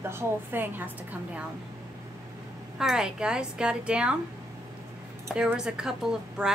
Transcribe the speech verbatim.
the whole thing has to come down. Alright guys, got it down. There was a couple of brackets